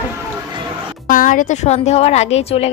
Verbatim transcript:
মা আরে তো সন্ধে হওয়ার আগেই চলে